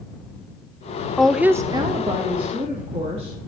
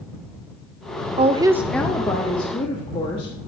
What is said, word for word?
oh, his alibi was good, of course.